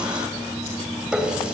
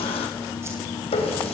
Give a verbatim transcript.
(no speech)